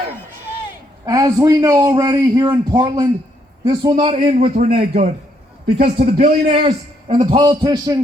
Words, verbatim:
As we know already here in Portland, this will not end with Renee Good, because to the billionaires and the politicians